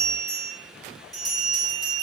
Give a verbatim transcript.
(no speech)